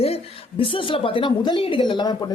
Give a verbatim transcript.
பிசினஸ்ல பாத்தீங்கன்னா முதலீடுகள் எல்லாமே